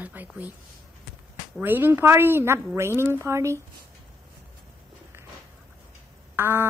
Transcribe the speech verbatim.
Like we raiding party, not raining party. Uh